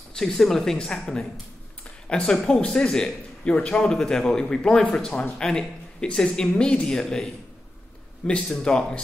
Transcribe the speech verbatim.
two similar things happening. And so Paul says it, you're a child of the devil, you'll be blind for a time, and it, it says immediately, mist and darkness